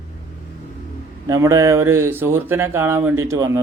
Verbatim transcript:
നമ്മുടെ ഒരു സുഹൃത്തിനെ കാണാൻ വേണ്ടിയിട്ട് വന്നത്.